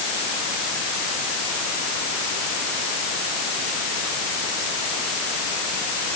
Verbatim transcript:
(no speech)